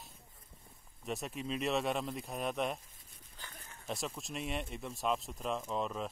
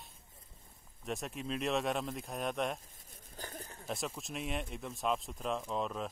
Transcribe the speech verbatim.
जैसा कि मीडिया वगैरह में दिखाया जाता है, ऐसा कुछ नहीं है, एकदम साफ़ सुथरा और